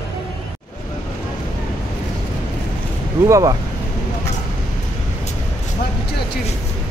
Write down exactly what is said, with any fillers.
রু বাবা